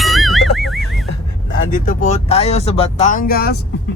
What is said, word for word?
Nandito po tayo sa Batangas.